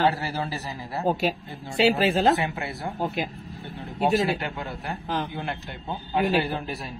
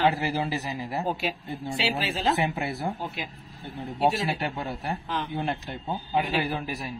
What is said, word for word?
ಅದ್ರ ಇದೊಂದು ಡಿಸೈನ್ ಇದೆ. ಓಕೆ, ಸೇಮ್ ಪ್ರೈಸ್ ಅಲ್ಲ? Same price. ಓಕೆ, ಇದು ನೋಡಿ ಬಾಕ್ಸ್ ನೆಕ್ ಟೈಪ್ ಬರುತ್ತೆ. You neck type. ಅದ್ರ ಇದೊಂದು ಡಿಸೈನ್